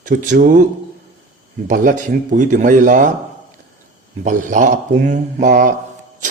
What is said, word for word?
chu chu balla thin pui ti mai la balhla apum ma